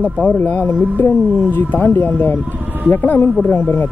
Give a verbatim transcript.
அந்த பவரில் அந்த மிட் ரேஞ்சு தாண்டி அந்த எக்கனாமின்னு போட்டுருக்காங்க பாருங்கள்.